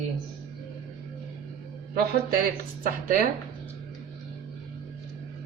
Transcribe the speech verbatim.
نروحو لطريقة التحضير.